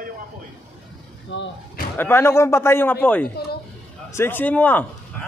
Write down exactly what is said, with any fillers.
Yung apoy. Oh. Ay, paano kung patay yung apoy? Sexy mo ah.